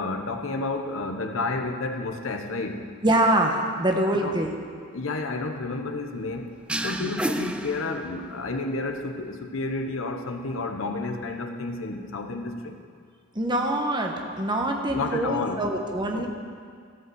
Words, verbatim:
Uh, talking about uh, the guy with that mustache, right? Yeah, the I role don't. kid. Yeah, yeah, I don't remember his name. So, do you think there are, I mean, there are sup- superiority or something or dominance kind of things in South industry? Not, not in Not at whole all. South. Only